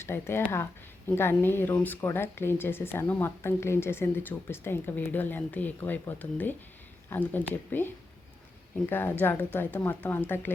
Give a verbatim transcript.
అయితే ఇంకా అన్ని రూమ్స్ కూడా క్లీన్ చేసేసాను. మొత్తం క్లీన్ చేసింది చూపిస్తే ఇంకా వీడియో లెంత్ ఎక్కువైపోతుంది. అందుకని చెప్పి ఇంకా జాడుతో అయితే మొత్తం అంతా క్లీన్